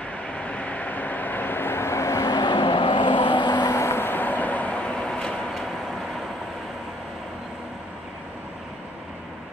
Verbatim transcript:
(no speech)